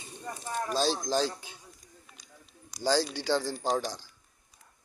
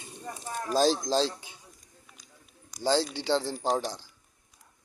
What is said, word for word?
like like like detergent powder.